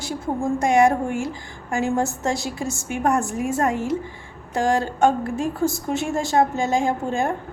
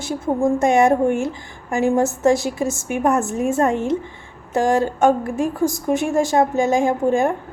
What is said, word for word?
अशी फुगून तयार होईल आणि मस्त अशी क्रिस्पी भाजली जाईल. तर अगदी खुसखुशीत अशा आपल्याला ह्या पुऱ्या